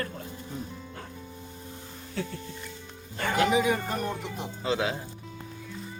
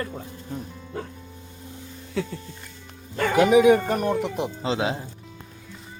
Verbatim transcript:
ಕನ್ನಡಿ ಹಿಡ್ಕೊಂಡು ನೋಡ್ತದ. ಹೌದಾ?